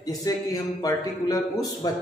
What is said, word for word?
जिससे कि हम पर्टिकुलर उस बच्चे